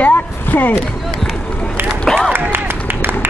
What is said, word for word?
Jack K.